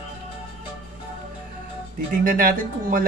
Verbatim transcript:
Titingnan natin kung mala